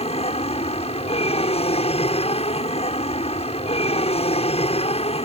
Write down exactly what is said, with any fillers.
(no speech)